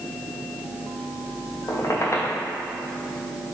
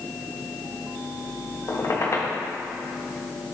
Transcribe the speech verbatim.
(no speech)